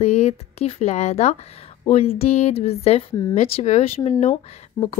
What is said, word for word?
بسيط كيف العاده ولذيذ بزاف، ما تشبعوش منه.